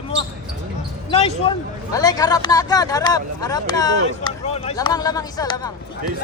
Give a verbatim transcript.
Nice one! Balik, harap na agad, harap! Harap na! Lamang, lamang isa, lamang.